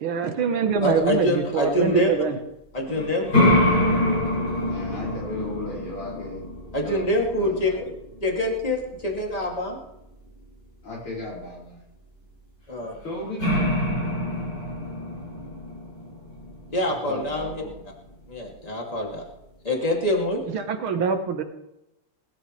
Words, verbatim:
Ya, itu main game apa? Ajun, ajun deh, ajun deh. Ajun deh, ku cek ceket ceket apa? Apa apa? Oh. Ya, apa dah? Ya, apa dah? Eket yang mana? Ya, apa dah?